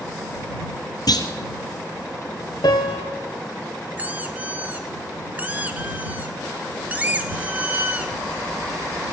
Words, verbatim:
(no speech)